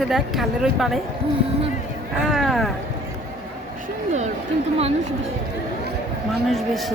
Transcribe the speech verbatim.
দেখ খালের ওই পারে সুন্দর, কিন্তু মানুষ বেশি মানুষ বেশি